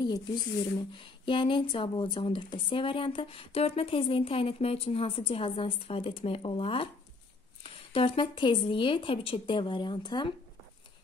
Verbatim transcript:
yeddi yüz iyirmi. Yəni cavab olacaq on dörddə C variantı. Dörtmə tezliyini təyin etmək üçün hansı cihazdan istifadə etmək olar? Dörtmə tezliyi təbii ki D variantı.